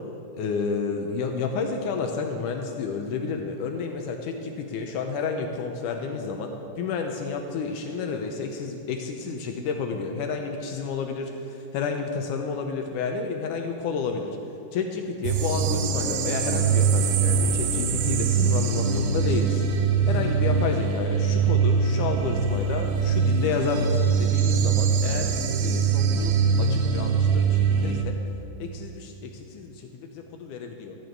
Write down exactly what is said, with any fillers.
Eee, ya yapay zekâlar sence mühendisliği öldürebilir mi? Örneğin mesela ChatGPT'ye şu an herhangi bir prompt verdiğimiz zaman bir mühendisin yaptığı işi neredeyse eksiksiz, eksiksiz bir şekilde yapabiliyor. Herhangi bir çizim olabilir, herhangi bir tasarım olabilir veya ne bileyim herhangi bir kod olabilir. ChatGPT'ye bu algoritmayla veya herhangi bir yapay zekâyla, ChatGPT'yi de sınırlandırmak zorunda değiliz. Herhangi bir yapay zekâyla şu kodu şu algoritmayla şu dilde yazar mısın dediğimiz zaman eğer promptumuz açık ve anlaşılır bir şekilde ise eksiksiz bir, eksiksiz bir şekilde bize kodu verebiliyor.